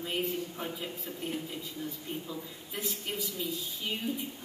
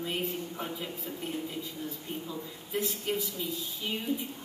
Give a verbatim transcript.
amazing projects of the Indigenous people. This gives me huge